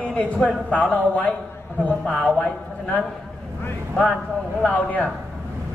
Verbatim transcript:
นี่เนี่ยช่วยสาวเราเอาไว้คือว่าป่าเอาไว้เพราะฉะนั้นบ้านช่องของเราเนี่ย